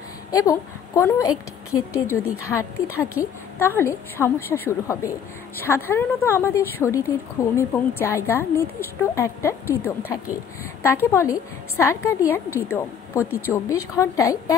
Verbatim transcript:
এবং কোনো একটি ক্ষেত্রে যদি ঘাটতি থাকে তাহলে সমস্যা শুরু হবে। সাধারণত আমাদের শরীরের ঘুম এবং জায়গা নির্দিষ্ট একটা রিদম থাকে, তাকে বলে সার্কাডিয়ান রিদম। প্রতি চব্বিশ ঘন্টায়